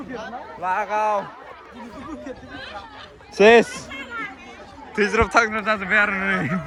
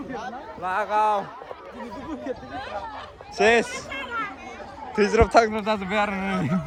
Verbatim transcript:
Lakaw. Sis. Tuwis drop tag na sa bayaran na